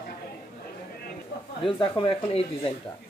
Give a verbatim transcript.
viewers দেখো এখন এই ডিজাইনটা